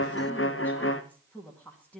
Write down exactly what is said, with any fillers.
full of hostility.